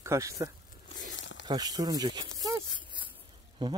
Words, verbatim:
Kaçtı. Kaçtı örümcek. Kaç. Aha.